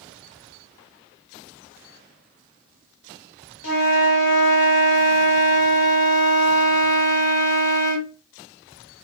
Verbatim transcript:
(no speech)